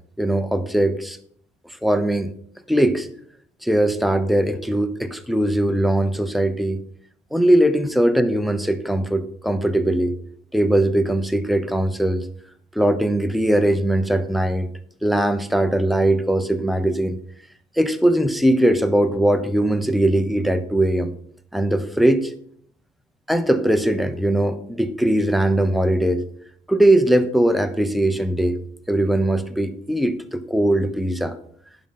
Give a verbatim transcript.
you know, objects forming cliques. Chairs start their exclu- exclusive lawn society, only letting certain humans sit comfort- comfortably. Tables become secret councils, plotting rearrangements at night. Lamps start a light gossip magazine, exposing secrets about what humans really eat at two a m. And the fridge as the president, you know, decrees random holidays. Today is leftover appreciation day. Everyone must be eat the cold pizza.